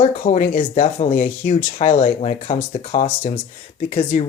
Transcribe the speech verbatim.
Color coding is definitely a huge highlight when it comes to costumes because you